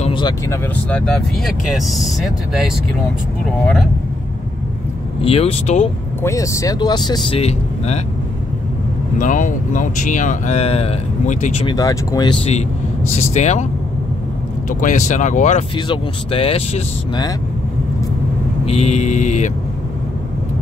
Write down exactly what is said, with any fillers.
Estamos aqui na velocidade da via, que é cento e dez quilômetros por hora. E eu estou conhecendo o A C C, né? Não, não tinha é, muita intimidade com esse sistema. Estou conhecendo agora, fiz alguns testes, né? E